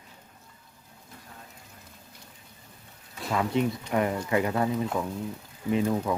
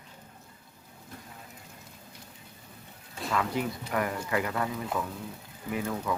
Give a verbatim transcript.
ถามจริงเอ่อไข่กระทะนี่เป็นของเมนูของ